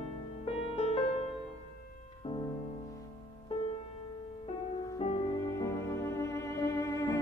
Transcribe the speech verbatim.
(no speech)